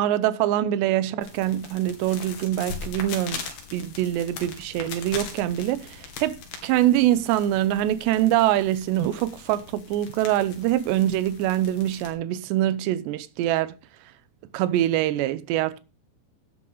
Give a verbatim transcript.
Arada falan bile yaşarken hani doğru düzgün belki bilmiyorum bir dilleri bir bir şeyleri yokken bile hep kendi insanlarını hani kendi ailesini ufak ufak topluluklar halinde hep önceliklendirmiş yani bir sınır çizmiş diğer kabileyle diğer